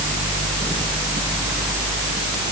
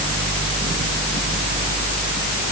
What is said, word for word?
(no speech)